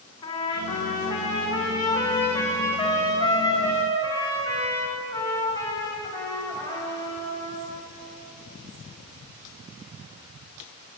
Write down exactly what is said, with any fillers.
(no speech)